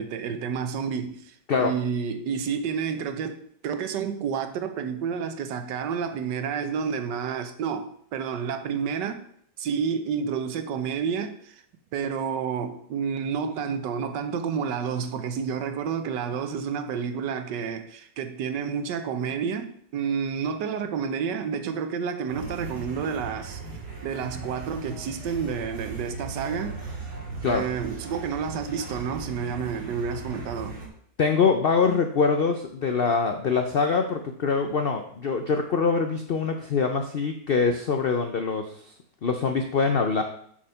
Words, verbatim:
el, el tema zombie. Claro. Y, y sí, tiene, creo que, creo que son cuatro películas las que sacaron. La primera es donde más, no, perdón, la primera sí introduce comedia, pero no tanto, no tanto como la dos, porque sí, yo recuerdo que la dos es una película que, que tiene mucha comedia. No te la recomendaría, de hecho creo que es la que menos te recomiendo de las, de las cuatro que existen de, de, de esta saga. Claro. Eh, supongo que no las has visto, ¿no? Si no ya me, me hubieras comentado. Tengo vagos recuerdos de la, de la saga porque creo, bueno, yo, yo recuerdo haber visto una que se llama así, que es sobre donde los, los zombies pueden hablar.